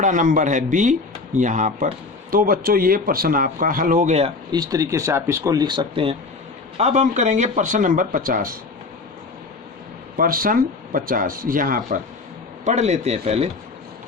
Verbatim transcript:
बड़ा नंबर है बी यहाँ पर। तो बच्चों ये प्रश्न आपका हल हो गया। इस तरीके से आप इसको लिख सकते हैं। अब हम करेंगे प्रश्न नंबर पचास। प्रश्न पचास यहाँ पर पढ़ लेते हैं पहले।